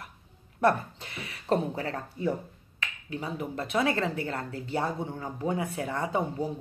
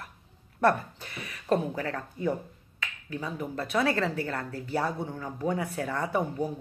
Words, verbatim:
Vabbè, comunque raga, io vi mando un bacione grande grande, vi auguro una buona serata, un buon